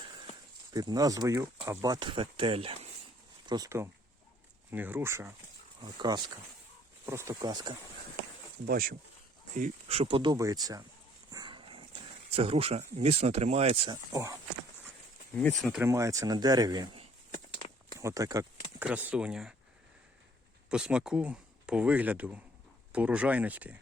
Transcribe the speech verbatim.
під назвою Аббат Фетель. Просто не груша, а казка. Просто казка. Бачу. І що подобається, ця груша міцно тримається, о, міцно тримається на дереві. Отака красуня. По смаку, по вигляду, по урожайності